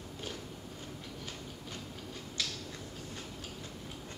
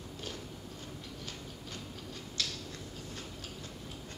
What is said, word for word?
(no speech)